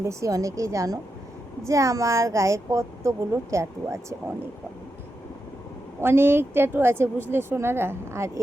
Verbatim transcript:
বেশি অনেকেই জানো যে আমার গায়ে কতগুলো ট্যাটু আছে, অনেক অনেক অনেক ট্যাটু আছে, বুঝলে সোনারা। আর